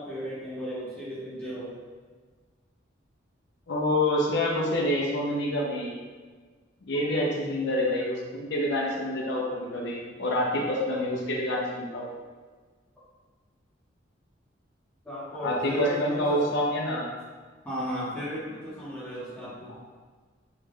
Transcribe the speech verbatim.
Parenting wala ko sila video. वो उसने मुझसे रेस होने का भी ये भी अच्छी सिंगर है भाई, उसके भी गाने सुन लेता हूँ कभी कभी, और आतिफ असलम भी उसके भी गाने सुनता हूँ। आतिफ असलम का वो सॉन्ग है ना, हाँ हाँ फेवरेट तो सॉन्ग लगा उसका आपको।